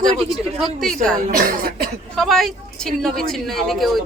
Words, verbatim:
সত্যিই তাই, সবাই ছিন্ন বিচ্ছিন্ন এদিকে